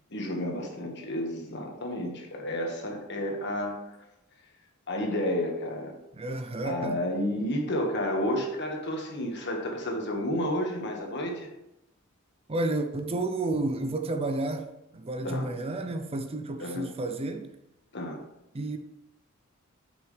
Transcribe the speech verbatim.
E jogar bastante. Exatamente, cara. Essa é a, a ideia, cara. Aham. Aí, então, cara, hoje, cara, eu tô assim, você vai tá pensando em fazer alguma hoje, mais à noite? Olha, eu tô, eu vou trabalhar agora de Tá, manhã, né? Vou fazer tudo que eu preciso aham, fazer tá. e